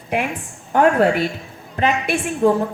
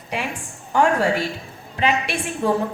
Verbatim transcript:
tense or worried. Practicing Gomukha